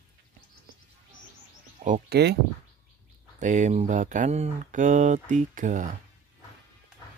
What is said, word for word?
Oke, tembakan ketiga.